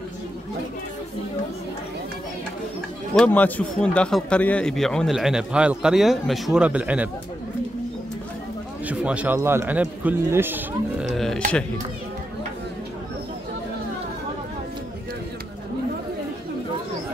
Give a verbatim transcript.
وين ما تشوفون داخل القرية يبيعون العنب. هاي القرية مشهورة بالعنب. شوف ما شاء الله العنب كلش شهي.